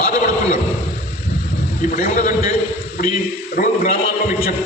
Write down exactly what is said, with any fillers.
బాధపడుతున్నారు. ఇప్పుడు ఏమున్నదంటే ఇప్పుడు ఈ రెండు గ్రామాల్లో మీకు చెప్